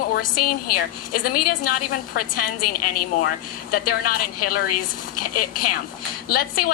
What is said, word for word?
What we're seeing here is the media is not even pretending anymore that they're not in Hillary's camp. Let's see what